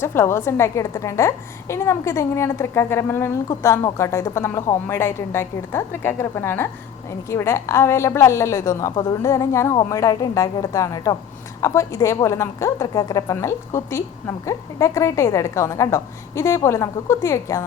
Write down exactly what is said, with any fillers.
Flowers ഉണ്ടാക്കി എടുത്തിട്ടുണ്ട്. ഇനി നമുക്ക് ഇതെങ്ങനെയാണ് തൃക്കാക്കരപ്പനിൽ കുത്താൻ നോക്കാം കേട്ടോ. ഇതിപ്പോൾ നമ്മൾ ഹോം മെയ്ഡായിട്ട് ഉണ്ടാക്കിയെടുത്ത തൃക്കാക്കരപ്പനാണ്. എനിക്കിവിടെ അവൈലബിൾ അല്ലല്ലോ ഇതൊന്നും, അപ്പോൾ അതുകൊണ്ട് തന്നെ ഞാൻ ഹോം മെയ്ഡായിട്ട് ഉണ്ടാക്കിയെടുത്തതാണ് കേട്ടോ. അപ്പോൾ ഇതേപോലെ നമുക്ക് തൃക്കാക്കരപ്പന്മേൽ കുത്തി നമുക്ക് ഡെക്കറേറ്റ് ചെയ്തെടുക്കാവുന്ന കണ്ടോ. ഇതേപോലെ നമുക്ക് കുത്തി വയ്ക്കാം.